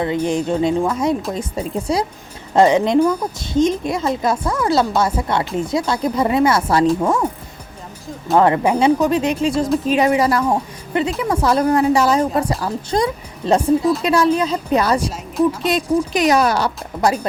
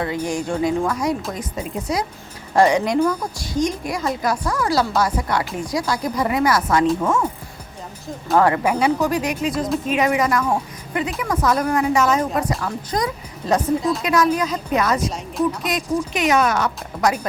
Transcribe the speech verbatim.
ये जो नेनुआ है इनको इस तरीके से नेनुआ को छील के हल्का सा और लंबा सा काट लीजिए ताकि भरने में आसानी हो। और बैंगन को भी देख लीजिए उसमें कीड़ा वीड़ा ना हो। फिर देखिए मसालों में मैंने डाला है ऊपर से अमचूर, लहसुन कूट के डाल लिया है, प्याज कूट के कूट के या आप बारीक